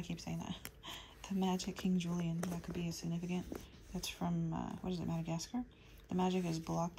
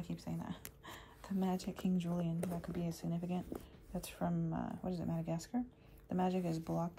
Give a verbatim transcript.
I keep saying that. The Magic King Julian. That could be significant. That's from, uh, what is it, Madagascar? The magic is blocked